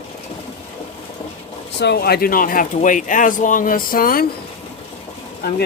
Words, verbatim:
So I do not have to wait as long this time. I'm going